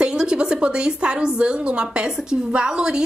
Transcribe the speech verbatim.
sendo que você poderia estar usando uma peça que valoriza